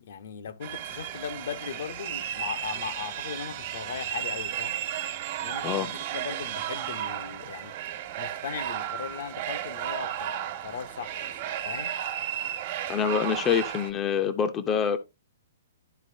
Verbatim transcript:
يعني لو كنت اكتشفت ده من بدري برضه مع, مع اعتقد ان انا كنت هغير حاجه قوي، فاهم؟ ان انا اه كده برضه بحب ال... يعني مقتنع بالقرار اللي انا دخلت ان هو قرار صح، فاهم؟ انا انا شايف ان برضو ده